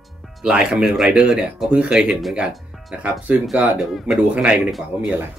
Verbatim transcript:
ลาย Kamen Rider เนี่ยก็เพิ่งเคยเห็นเหมือนกันนะครับซึ่งก็เดี๋ยวมาดูข้างในกันดีกว่าว่ามีอะไร